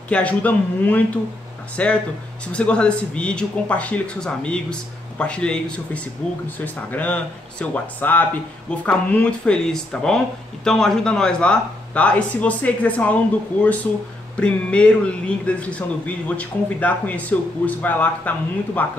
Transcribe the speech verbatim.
que ajuda muito, tá certo? Se você gostar desse vídeo, compartilha com seus amigos, compartilha aí no seu Facebook, no seu Instagram, no seu WhatsApp. Vou ficar muito feliz, tá bom? Então ajuda nós lá, tá? E se você quiser ser um aluno do curso, primeiro link da descrição do vídeo, vou te convidar a conhecer o curso, vai lá que tá muito bacana.